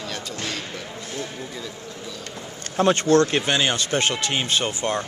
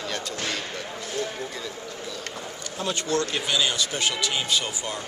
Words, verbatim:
Yet to lead, but we'll, we'll get it going. How much work, if any, on special teams so far?